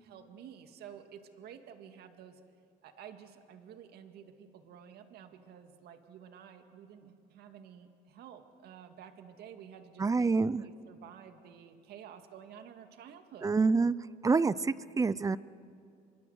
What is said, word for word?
help me. So it's great that we have those. I, I just, I really envy the people growing up now because, like you and I, we didn't have any help. Uh, back in the day, we had to just Right. basically survive the chaos going on in our childhood. Mhm. And we had six kids,